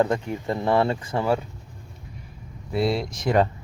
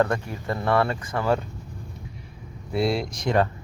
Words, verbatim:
ਦਾ ਕੀਰਤਨ Nanak summer ਤੇ ਸ਼ਿਰਾ।